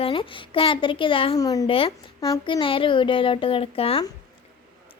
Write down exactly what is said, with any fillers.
കാരണം അത്രയ്ക്ക് ദാഹമുണ്ട്. നമുക്ക് നേരെ വീഡിയോയിലോട്ട് കിടക്കാം.